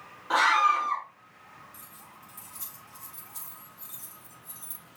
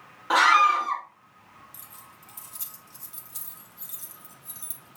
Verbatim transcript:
(no speech)